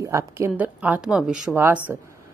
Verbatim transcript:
आपके अंदर आत्मविश्वास